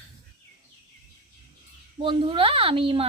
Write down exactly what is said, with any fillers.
বন্ধুরা আমি